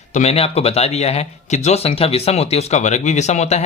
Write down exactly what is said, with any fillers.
तो मैंने आपको बता दिया है कि जो संख्या विषम होती है उसका वर्ग भी विषम होता है